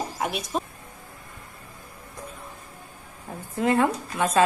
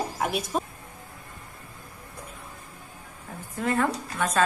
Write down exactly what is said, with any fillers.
अब इसको अब इसमें हम मसाला